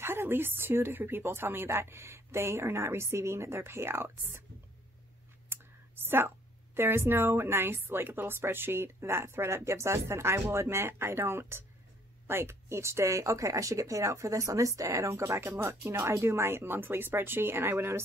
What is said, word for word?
had at least two to three people tell me that they are not receiving their payouts. So there is no nice like little spreadsheet that ThredUp gives us, and I will admit I don't like each day, okay, I should get paid out for this on this day. I don't go back and look. You know, I do my monthly spreadsheet, and I would notice